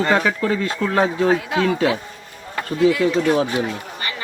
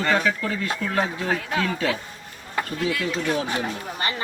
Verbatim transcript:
Packet করে biscuit লাগছে ওই তিনটা শুধু একে একে দেওয়ার জন্য।